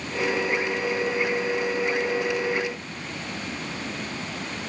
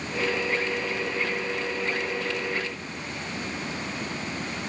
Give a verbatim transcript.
(no speech)